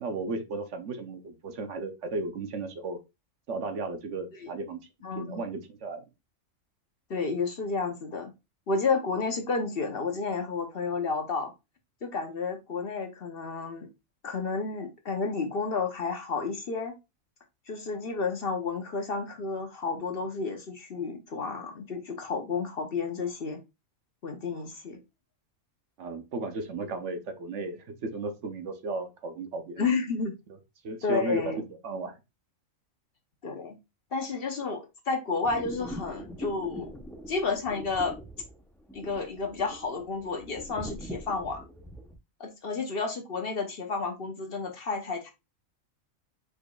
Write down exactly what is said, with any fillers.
那我为我想为什么我我车还在还在有工签的时候，在澳大利亚的这个其他地方停停的，万一就停下来了。对，也是这样子的。我记得国内是更卷的，我之前也和我朋友聊到，就感觉国内可能可能感觉理工的还好一些，就是基本上文科商科好多都是也是去抓，就就考公考编这些稳定一些。嗯，不管是什么岗位，在国内最终的宿命都是要考公考编，只有只有那个才是铁饭碗。对，但是就是在国外就是很就基本上一个一个一个比较好的工作也算是铁饭碗，而而且主要是国内的铁饭碗工资真的太太太